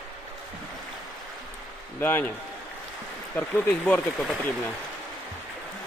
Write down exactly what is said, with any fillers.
Даня. Торкнутись бортику потрібно.